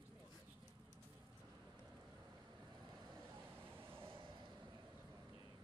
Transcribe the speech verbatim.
(no speech)